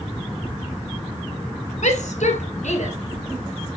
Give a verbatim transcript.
Mister Penis.